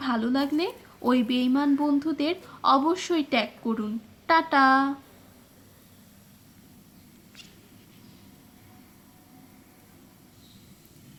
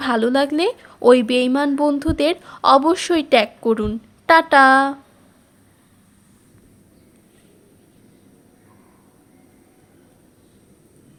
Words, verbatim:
ভালো লাগলে ওই বেঈমান বন্ধুদের অবশ্যই ট্যাগ করুন। টাটা।